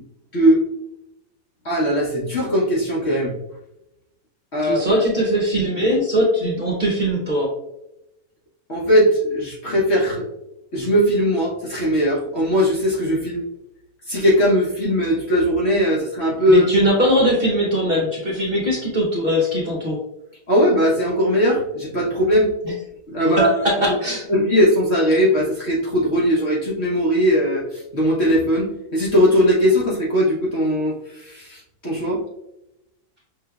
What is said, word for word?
que... Ah là là, c'est dur comme question quand même. Tu- Euh, Soit tu te fais filmer, soit tu- on te filme toi. En fait, je préfère... Je me filme moi, ça serait meilleur. Au moins, je sais ce que je filme. Si quelqu'un me filme toute la journée, euh, ça serait un Mais peu... tu n'as pas le droit de filmer toi-même, tu peux filmer que ce qui t'entoure. euh, ce qui t'entoure. Ah ouais, bah c'est encore meilleur, j'ai pas de problème. Ah bah, une vie sans arrêt, bah ça serait trop drôle, j'aurais toute memory euh, dans mon téléphone. Et si je te retourne la question, ça serait quoi du coup ton, ton choix?